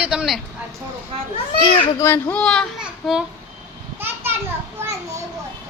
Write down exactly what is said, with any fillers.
તમને એ ભગવાન હું હું